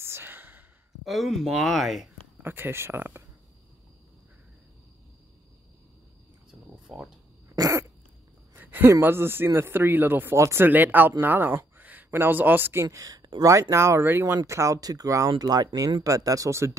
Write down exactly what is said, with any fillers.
Oh my. Okay, shut up. That's a little fart. You must have seen the three little farts I let out now. When I was asking, right now I already want Cloud to ground Lightning, but that's also